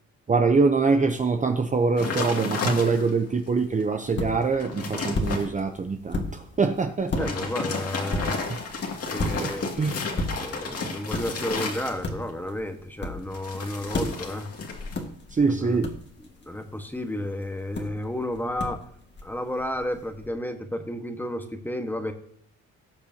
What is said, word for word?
Guarda, io non è che sono tanto favorevole a queste robe, ma quando leggo del tipo lì che li va a segare mi faccio anche un risato ogni tanto. Certo, guarda, eh, non voglio essere volgare, però veramente, cioè, hanno, hanno rotto, eh. Sì, sì. Non è possibile, uno va a lavorare praticamente per un quinto dello stipendio, vabbè,